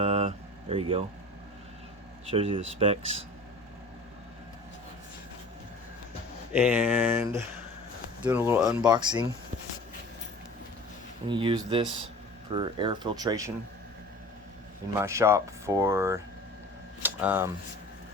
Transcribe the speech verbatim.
Uh, there you go. Shows you the specs. And doing a little unboxing. And you use this for air filtration in my shop for um,